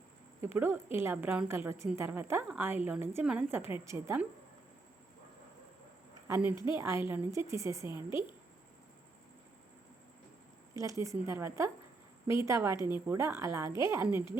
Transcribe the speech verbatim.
ఇప్పుడు ఇలా brown colour వచ్చిన తర్వాత ఆయిల్లో నుంచి మనం సపరేట్ చేద్దాం. అన్నింటినీ ఆయిల్లో నుంచి తీసేసేయండి. ఇలా తీసిన తర్వాత మిగతా వాటిని కూడా అలాగే అన్నింటినీ